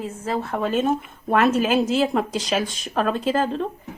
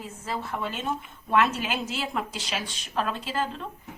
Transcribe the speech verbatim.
ازاي وحوالينه. وعندي العين ديت ما بتشعلش. قربي كده يا دودو.